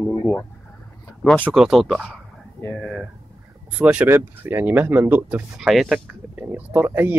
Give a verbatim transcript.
من جوع. نوع الشوكولاتات بقى، بصوا يا شباب، يعني مهما دقت في حياتك يعني اختار اي